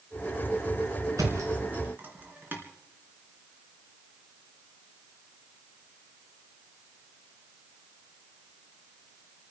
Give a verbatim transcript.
(no speech)